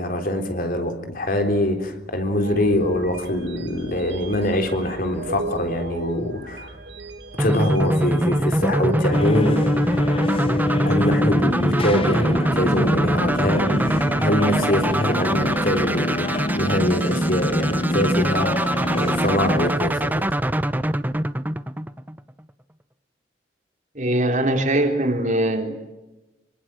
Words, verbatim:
رجاء في هذا الوقت الحالي المزري، أو الوقت ال- يعني ما نعيشه نحن من فقر يعني و- وتدهور في في في الصحة والتعليم، هل نحن بالكاد يعني نحتاج إلى هل نفسية الإنسان نحتاج لهذه الأشياء يعني تافهة صلاح وقت. إيه، أنا شايف إن